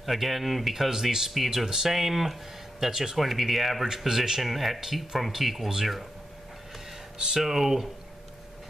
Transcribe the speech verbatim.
Again, because these speeds are the same, that's just going to be the average position at t from t equals zero. So